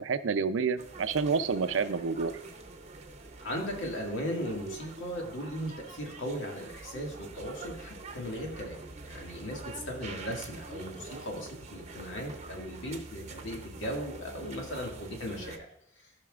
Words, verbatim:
في حياتنا اليومية عشان نوصّل مشاعرنا بوضوح. عندك الألوان والموسيقى دول ليهم تأثير قوي على الإحساس والتواصل حتى من غير كلام، يعني الناس بتستخدم الرسم أو الموسيقى بسيطة في الاجتماعات أو البيت لتهدئة الجو أو مثلًا توضيح المشاعر.